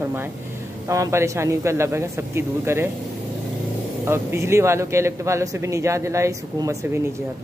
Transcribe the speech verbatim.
फरमाए, तमाम परेशानियों का अल्लाह पाक सबकी दूर करे और बिजली वालों के, इलेक्ट्रिक वालों से भी निजात दिलाए, इस हुकूमत से भी निजात